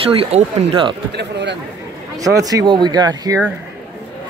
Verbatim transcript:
Actually opened up. So let's see what we got here.